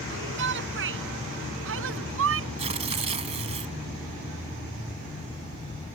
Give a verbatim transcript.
Not afraid. I was born